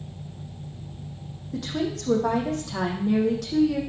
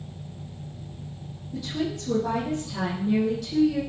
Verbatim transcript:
The twins were by this time nearly two years